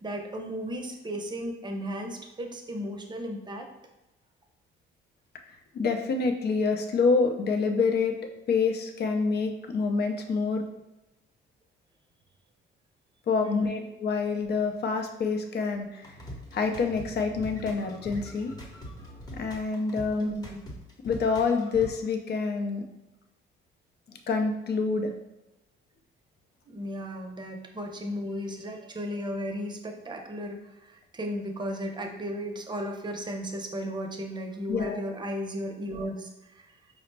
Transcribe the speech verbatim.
that a movie's pacing enhanced its emotional impact? Definitely, a slow, deliberate pace can make moments more poignant, Hmm. while the fast pace can heighten excitement and urgency. And um, Hmm. with all this, we can conclude. Yeah, that watching movies is actually a very spectacular thing because it activates all of your senses while watching. Like you Yeah, have your eyes, your ears,